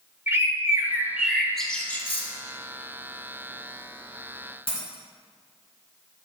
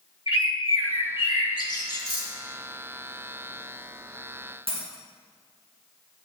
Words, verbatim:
(no speech)